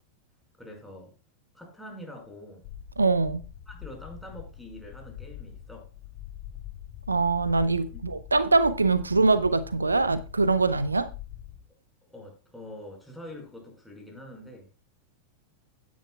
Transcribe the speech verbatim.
그래서 카탄이라고 어. 한마디로 땅 따먹기를 하는 게임이 있어. 어, 난 이, 뭐, 땅 따먹기면 부루마블 같은 거야? 아, 그런 건 아니야? 어, 어, 주사위를 그것도 굴리긴 하는데